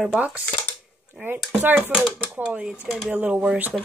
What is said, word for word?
box. Alright, sorry for the quality, it's going to be a little worse, but